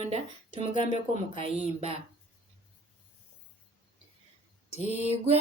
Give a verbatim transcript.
tumugambeko mu kayimba. Tigwe